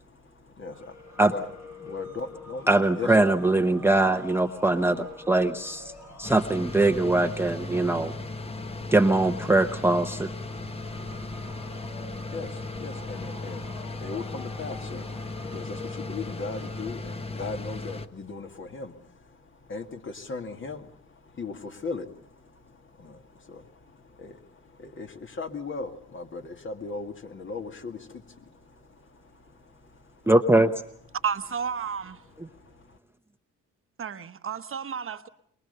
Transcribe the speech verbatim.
Yes, I, I've, well, don't, don't, I've been yes, praying to believing God, you know, for another place, something bigger where I can, you know, get my own prayer closet. Yes, yes, and, and, and it will come to pass, sir. Because that's what you believe in God to do, and God knows that you're doing it for Him. Anything concerning Him, He will fulfill it. So, it, it, it shall be well, my brother. It shall be all with you, and the Lord will surely speak to you. Okay. Um, so, um, sorry. Also, man of God.